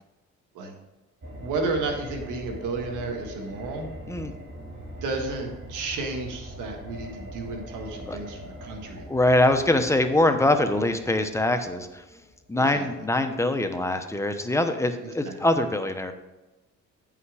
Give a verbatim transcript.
Like, whether or not you think being a billionaire is immoral Mm. doesn't change that we need to do intelligent things for the country. Right, I was gonna say Warren Buffett at least pays taxes. Nine nine billion last year. It's the other it's, it's other billionaire.